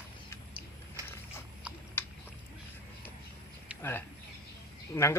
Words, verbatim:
อะไรหนัง